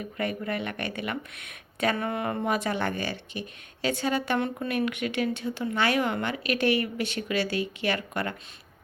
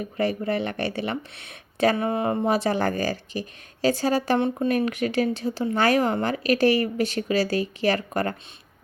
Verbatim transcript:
ঘুরাই ঘুরাই লাগাই দিলাম যেন মজা লাগে আর কি। এছাড়া তেমন কোনো ইনগ্রিডিয়েন্ট যেহেতু নাইও আমার, এটাই বেশি করে দিই কি আর করা।